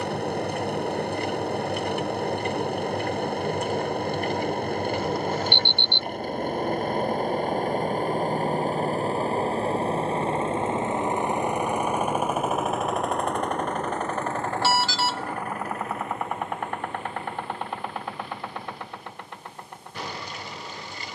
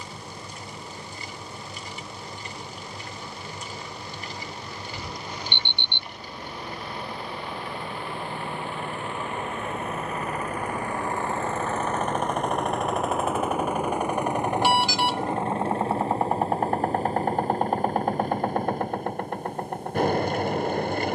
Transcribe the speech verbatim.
(no speech)